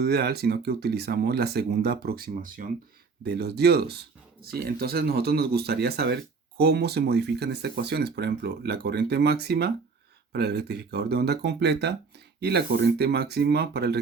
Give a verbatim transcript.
ideal, sino que utilizamos la segunda aproximación de los diodos, ¿sí? Entonces nosotros nos gustaría saber cómo se modifican estas ecuaciones. Por ejemplo, la corriente máxima para el rectificador de onda completa y la corriente máxima para el